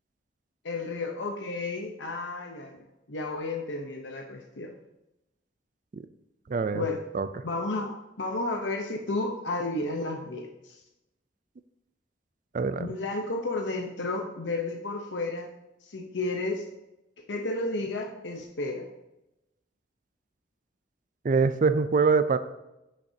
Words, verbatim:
El río, ok. Ah, ya, ya voy entendiendo la cuestión. A ver, Bueno, toca. vamos a, vamos a ver si tú adivinas las mías. Adelante. Blanco por dentro, verde por fuera. Si quieres que te lo diga, espera. Eso es un juego de palabras.